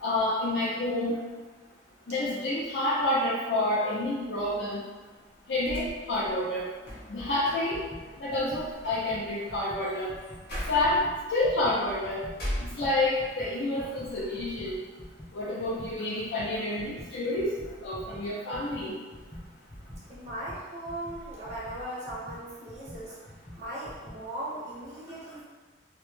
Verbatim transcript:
uh, in my home. Just drink hot water for any problem. Headache, hot water. Back pain, that also I can drink hot water. Sad, still hot water. It's like the universal solution. What about you? Any funny romantic stories uh, from your family? In my home, whenever someone sneezes, my mom immediately